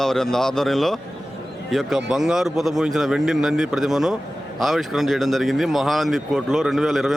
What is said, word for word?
వారి ఆధ్వర్యంలో ఈ యొక్క బంగారు పొద పూయించిన వెండి నంది ప్రతిమను ఆవిష్కరణ చేయడం జరిగింది మహానంది కోర్టులో రెండు వేల ఇరవై